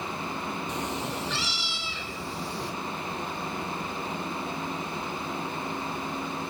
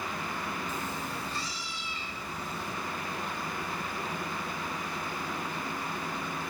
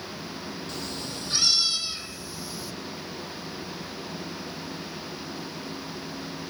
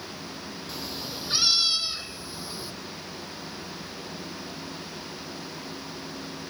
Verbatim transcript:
(no speech)